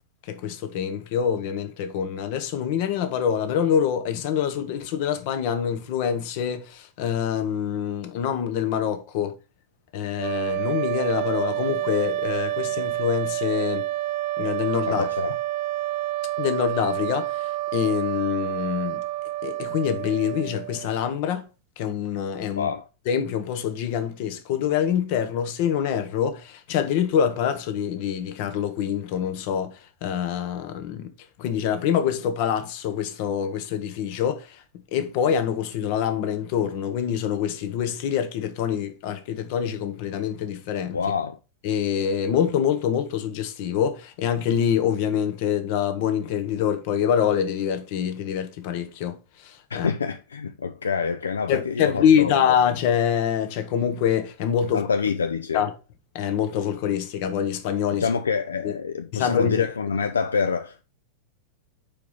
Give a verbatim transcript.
che è questo tempio, ovviamente con, adesso non mi viene la parola, però loro, essendo da sud- il sud della Spagna, hanno influenze ehm, non del Marocco, eh, non mi viene la parola, comunque eh, queste influenze eh, del Nord Africa, Marocco? del Nord Africa e, mm, e- e quindi è bellissimo, quindi c'è questa Alhambra che è un, è un Wow. tempio, un posto gigantesco dove all'interno, se non erro, c'è addirittura il palazzo di, di- di Carlo quinto, non so. Ehm, quindi c'era prima questo palazzo, questo, questo edificio, e poi hanno costruito l'Alhambra intorno. Quindi sono questi due stili architettoni- architettonici completamente differenti. Wow. E molto, molto, molto suggestivo. E anche lì, ovviamente, da buon intenditore, poi che parole, ti diverti, ti diverti parecchio. Eh, Ok, ok, no, c'è perché io c'è ho fatto vita, c'è c'è comunque, è molto molta vita, dicevi. folcloristica, è molto folcloristica. Poi gli spagnoli si Diciamo che eh, sanno possiamo dire che è una meta per